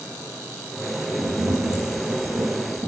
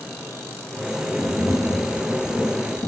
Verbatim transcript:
(no speech)